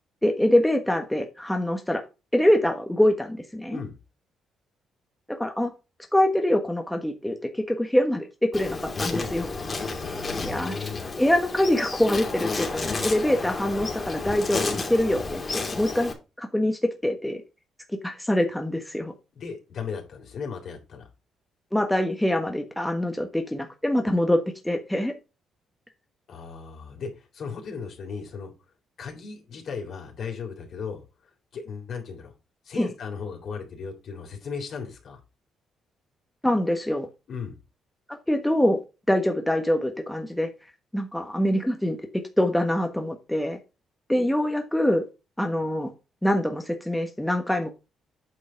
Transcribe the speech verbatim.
で、エレベーターで反応したら、エレベーターは動いたんですね。うん。だから、あ、使えてるよ、この鍵って言って、結局部屋まで来てくれなかったんですよ。いや、部屋の鍵が壊れてるって言ったのに、エレベーター反応したから大丈夫、行けるよって言って、もう一回確認してきてって突き返されたんですよ。で、ダメだったんですね、またやったら。また部屋まで行って案の定できなくて、また戻ってきてって。ああ、で、そのホテルの人に、その、鍵自体は大丈夫だけど、げなんて言うんだろう、センええ、サーの方が壊れてるよっていうのは説明したんですか？たんですよ。うん。だけど、大丈夫大丈夫って感じで、なんかアメリカ人って適当だなと思って、で、ようやく、あの、何度も説明して何回も